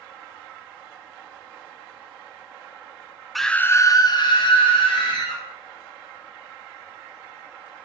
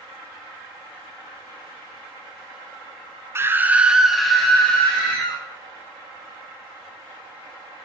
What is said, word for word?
(no speech)